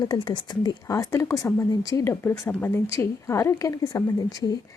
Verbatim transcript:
తెస్తుంది. ఆస్తులకు సంబంధించి, డబ్బులకు సంబంధించి, ఆరోగ్యానికి సంబంధించి